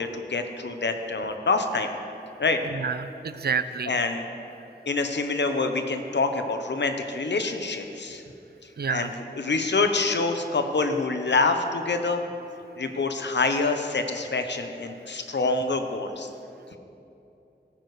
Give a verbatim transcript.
to get through that uh, tough time, right? Yeah, exactly. And in a similar way, we can talk about romantic relationships. Yeah, And research shows couple who laugh together reports higher satisfaction and stronger bonds.